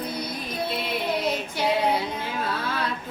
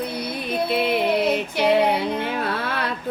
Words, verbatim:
के चरण